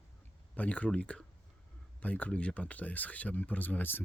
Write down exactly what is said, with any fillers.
Panie Królik, Panie Królik, gdzie Pan tutaj jest? Chciałbym porozmawiać z tym